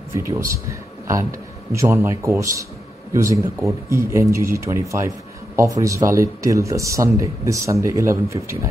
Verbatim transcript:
videos and join my course using the code E N G G twenty-five. Offer is valid till the Sunday, this Sunday, eleven fifty-nine.